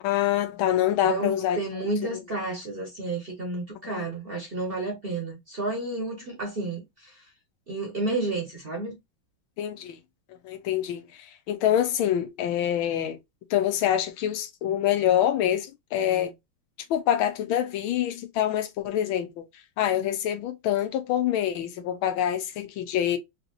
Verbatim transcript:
Ah, tá, não dá pra Então usar tem muitas direto. taxas, assim, aí fica muito caro. Acho que não vale a pena. Só em último, assim, em emergência, sabe? Entendi. Aham, entendi. Então, assim, é, então você acha que os- o melhor mesmo é, tipo, pagar tudo à vista e tal, mas, por exemplo, ah, eu recebo tanto por mês, eu vou pagar esse aqui de